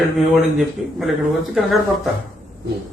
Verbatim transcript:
మీ వాడని చెప్పి మళ్ళీ ఇక్కడికి వచ్చి కంగారు పడతారు.